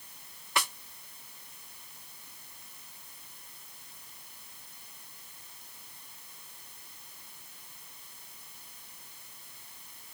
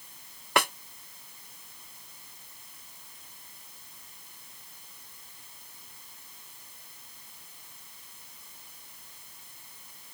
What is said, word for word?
(no speech)